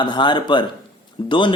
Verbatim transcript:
आधार पर दो